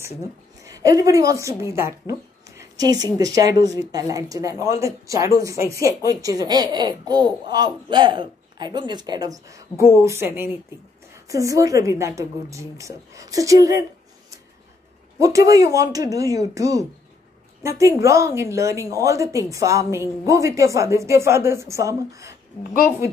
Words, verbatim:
you know. Everybody wants to be that, no? Chasing the shadows with my lantern, and all the shadows, if I see, I go chase, hey, hey, go out. Well, I don't get scared of ghosts and anything. So this is what Rabindranath Tagore dreams of. So children, whatever you want to do, you do. Nothing wrong in learning all the things. Farming, go with your father. If your father is a farmer, go with